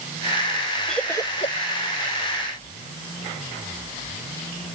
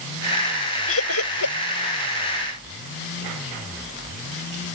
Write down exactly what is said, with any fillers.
(no speech)